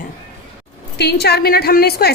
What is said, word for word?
तीन चार मिनट हमने इसको